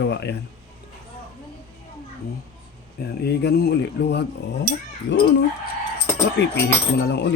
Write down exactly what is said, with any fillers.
Gawa yan. Oh. Yan, eh ganun mo ulit. Luwag. Oh, yun oh. Mapipihit mo na lang ulit.